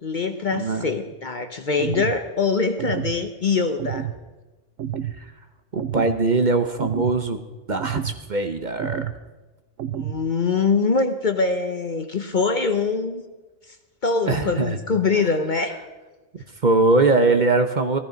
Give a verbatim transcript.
Letra Ah, C, Darth Vader ou letra D, Yoda? o pai dele é o famoso Darth Vader. Hum, Muito bem, que foi um estouro quando descobriram, né? Foi, aí ele era o famoso.